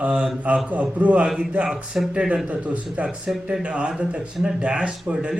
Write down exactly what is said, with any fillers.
Approve ಆಗಿದ್ದ accepted ಅಂತ ತೋರಿಸುತ್ತೆ. ಅಕ್ಸೆಪ್ಟೆಡ್ ಆದ ತಕ್ಷಣ ಡ್ಯಾಶ್ ಬೋರ್ಡಲ್ಲಿ